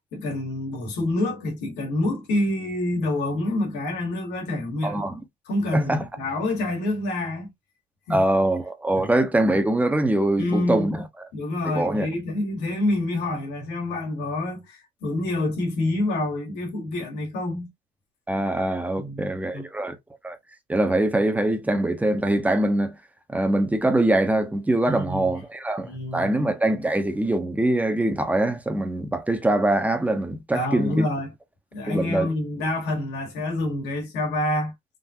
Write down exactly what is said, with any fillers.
Chỉ cần bổ sung nước thì chỉ cần múc cái đầu ống ấy một cái là nước đã chảy vào Ờ. miệng, không cần phải tháo cái chai nước ra ấy. Ờ, ồ, thấy trang bị cũng rất nhiều phụ tùng. Ừm, đúng rồi, bộ nhỉ? thế thế thế mình mới hỏi là xem bạn có tốn nhiều chi phí vào những cái phụ kiện này không? À, à, ô kê, ô kê, hiểu rồi, hiểu rồi. Vậy là phải phải phải trang bị thêm, tại hiện tại mình, ờ, mình chỉ có đôi giày thôi, cũng chưa có đồng hồ, Ừm, ý là tại ừm. nếu mà đang chạy thì chỉ dùng cái, ơ, cái điện thoại á, xong mình bật cái Strava app lên mình Đó, tracking đúng cái rồi. cái Anh lịch em trình. mình đa phần là sẽ dùng cái Strava.